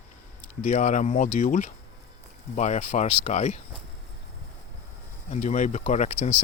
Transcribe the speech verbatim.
They are a module by FrSky, and you may be correct in